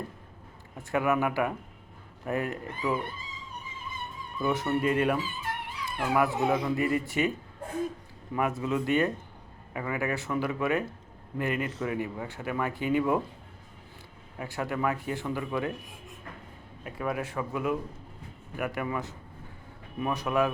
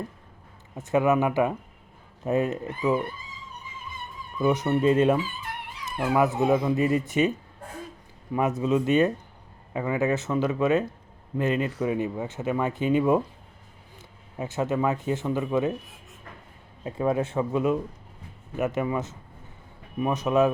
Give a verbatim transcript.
আজকের রান্নাটা, তাই একটু রসুন দিয়ে দিলাম। আর মাছগুলো এখন দিয়ে দিচ্ছি। মাছগুলো দিয়ে এখন এটাকে সুন্দর করে ম্যারিনেট করে নিব, একসাথে মাখিয়ে নিব। একসাথে মাখিয়ে সুন্দর করে একেবারে সবগুলো যাতে মশলা